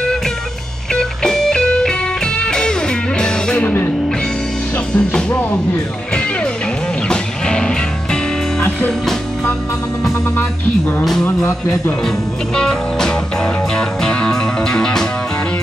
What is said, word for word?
Now, wait a minute. Something's wrong here. I said, my, my, my, my, my, my key won't unlock that door.